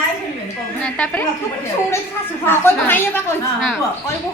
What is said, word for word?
ତାପରେ